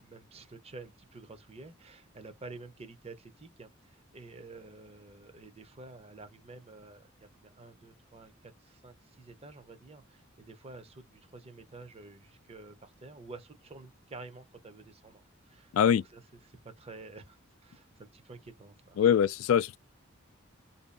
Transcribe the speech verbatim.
même si le tien est un petit peu grassouillet, elle n'a pas les mêmes qualités athlétiques. Et, euh, et des fois, elle arrive même, il euh, y a un, deux, trois, quatre, cinq, six étages, on va dire. Et des fois, elle saute du troisième étage jusque par terre, ou elle saute sur nous, carrément, quand elle veut descendre. Ah Donc oui. ça, c'est c'est pas très... c'est un petit peu inquiétant, ça. Ouais, ouais, c'est ça.